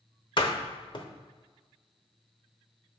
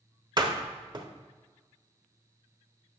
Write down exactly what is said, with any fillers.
(no speech)